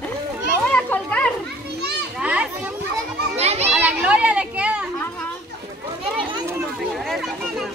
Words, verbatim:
Lo voy a colgar. Gracias. A la gloria le queda. Ajá.